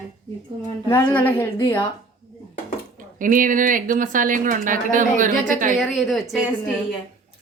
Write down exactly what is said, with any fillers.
എന്നാലും നല്ല ഹെൽത്തിയാ. ഇനി ഇതിനൊരു എഗ് മസാലയും കൂടെ ഉണ്ടാക്കിയിട്ട് നമുക്ക് ക്ലിയർ ചെയ്ത് വെച്ചേക്കുന്നത്.